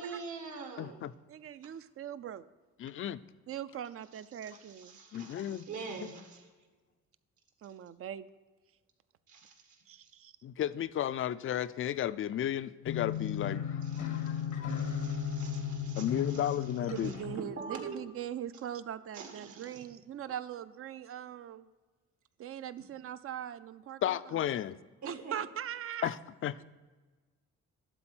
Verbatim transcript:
Damn. Nigga, you still broke. Mm-mm. Still crawling out that trash can. Mm-mm. Man. Oh, my baby. You catch me crawling out a trash can, it gotta be a million, it gotta be like a million dollars in that bitch. Nigga be getting his clothes out that, that green, you know that little green um thing that be sitting outside in the park. Stop playing.